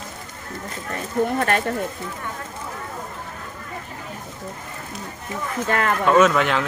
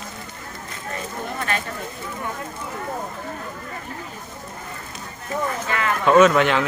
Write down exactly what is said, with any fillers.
ทุ่งเขาได้จะเห็ดสิขี้ดาเขาเอิ้นว่ายัง